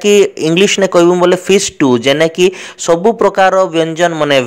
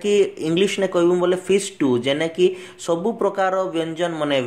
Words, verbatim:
कि इंग्लिश ने कहबो बोले फिश टू जेने कि सब प्रकार व्यंजन माने